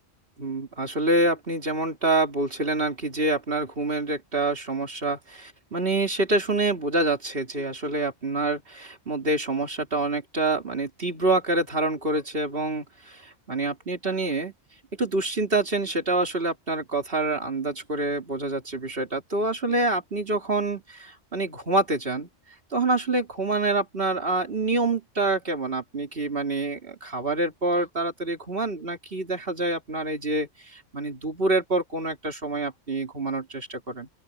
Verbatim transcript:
উম আসলে আপনি যেমনটা বলছিলেন আরকি যে, আপনার ঘুমের একটা সমস্যা। মানে সেটা শুনে বোঝা যাচ্ছে যে, আসলে আপনার মধ্যে সমস্যাটা অনেকটা মানে তীব্র আকারে ধারণ করেছে এবং মানে আপনি এটা নিয়ে একটু দুশ্চিন্তা আছেন সেটাও আসলে আপনার কথার আন্দাজ করে বোঝা যাচ্ছে বিষয়টা। তো আসলে আপনি যখন মানে ঘুমাতে যান, তখন আসলে ঘুমানোর আপনার আ নিয়মটা কেমন? আপনি কি মানে খাবারের পর তাড়াতাড়ি ঘুমান? নাকি দেখা যায় আপনার এই যে মানে দুপুরের পর কোনো একটা সময় আপনি ঘুমানোর চেষ্টা করেন?